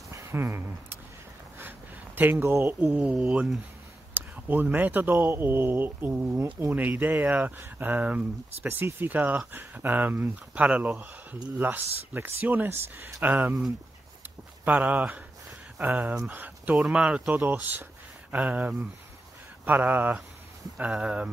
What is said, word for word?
Hmm. Tengo un, un metodo o un, una idea um, específica um, para lo, las lecciones, um, para um, tomar todos, um, para um,